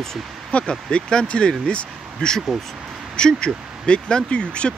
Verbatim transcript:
olsun. Fakat beklentileriniz düşük olsun. Çünkü beklenti yüksek